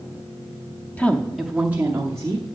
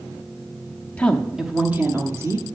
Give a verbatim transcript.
Come, if one can't always eat.